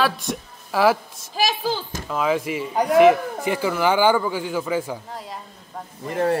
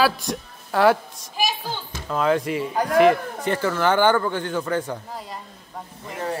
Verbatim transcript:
At, at. Jesús. Vamos a ver si, si, si estornudar raro porque se hizo fresa. No, ya es mi pan.